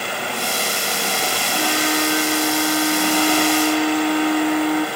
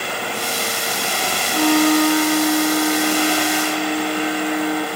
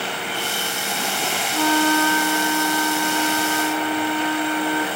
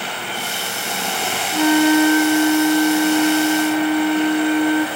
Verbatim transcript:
(no speech)